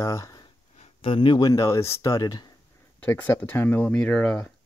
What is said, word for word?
Uh, the new window is studded to accept the ten millimeter uh,